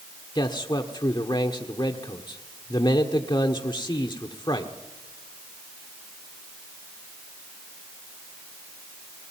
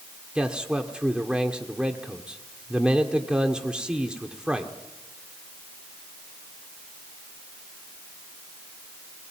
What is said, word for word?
Death swept through the ranks of the redcoats. The men at the guns were seized with fright.